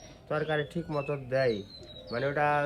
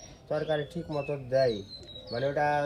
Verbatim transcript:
তরকারি ঠিক মতো দেয়, মানে ওটা